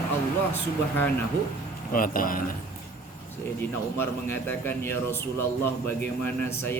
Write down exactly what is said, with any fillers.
Allah Subhanahu wa ta'ala. Sayyidina Umar mengatakan, ya Rasulullah, bagaimana saya